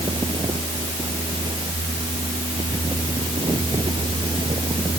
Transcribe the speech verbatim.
(no speech)